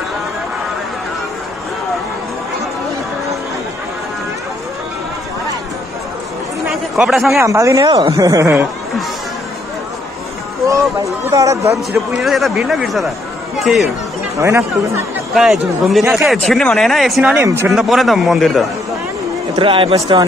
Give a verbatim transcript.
कपडासँगै हाम फालिदिने हो ओ भाइ उताबाट झन् छिटो पुग्ने यता भिड न भिड छ त के होइन कहाँ घुम्दै छिर्ने भने होइन एकछिन अनि छिर्नु त पर्यो त मन्दिर त यत्रो आएपछि त